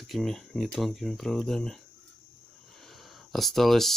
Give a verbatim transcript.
такими нетонкими проводами. Осталось